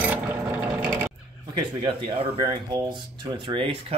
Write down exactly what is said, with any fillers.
Okay, so we got the outer bearing holes two and three eighths cut.